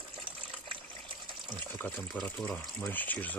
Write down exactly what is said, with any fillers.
Ось така температура менш ніж за